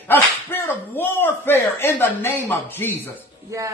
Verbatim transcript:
A spirit of warfare in the name of Jesus. Yeah.